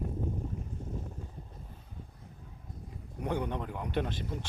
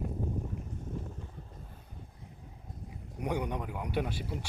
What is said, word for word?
구멍이 없나 말이고 아무 때나 십 분